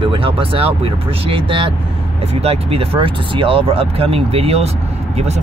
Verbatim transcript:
It would help us out. We'd appreciate that. If you'd like to be the first to see all of our upcoming videos, give us a